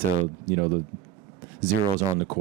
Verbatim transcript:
to, you know, the zeros on the court.